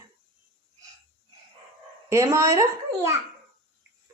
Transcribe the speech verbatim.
ఏ మాయరా